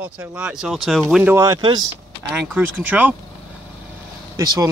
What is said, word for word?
Auto lights, auto window wipers and cruise control. This one